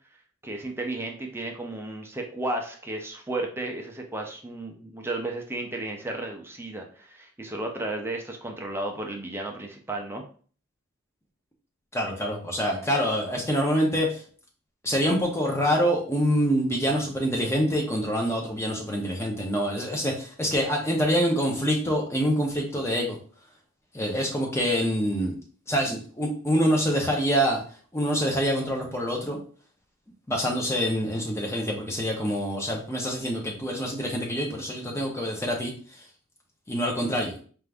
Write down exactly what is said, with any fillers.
que es inteligente y tiene como un secuaz que es fuerte. Ese secuaz mm, muchas veces tiene inteligencia reducida y solo a través de esto es controlado por el villano principal, ¿no? Claro, claro. O sea, claro, es que normalmente sería un poco raro un villano súper inteligente y controlando a otro villano súper inteligente. No, es, es que, es que a- entrarían en conflicto, en un conflicto de ego. Eh, es como que, mm, ¿sabes? Un- Uno no se dejaría, uno no se dejaría controlar por el otro basándose en, en su inteligencia, porque sería como, o sea, me estás diciendo que tú eres más inteligente que yo y por eso yo te tengo que obedecer a ti y no al contrario.